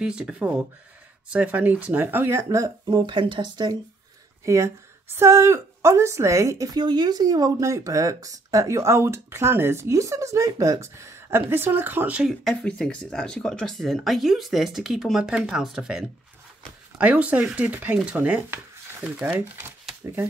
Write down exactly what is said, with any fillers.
used it before. So if I need to know, oh yeah, look, more pen testing here. So honestly, if you're using your old notebooks, uh, your old planners, use them as notebooks. Um, this one I can't show you everything because it's actually got addresses in. I use this to keep all my pen pal stuff in. I also did paint on it. There we go. There we go.